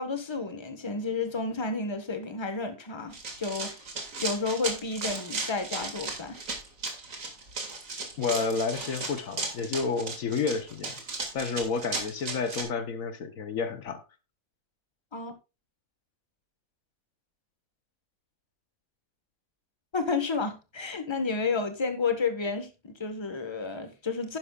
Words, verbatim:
差不多四五年前，其实中餐厅的水平还是很差，就有时候会逼着你在家做饭。我来的时间不长，也就几个月的时间，但是我感觉现在中餐厅的水平也很差。哦，是吗？那你们有见过这边就是就是最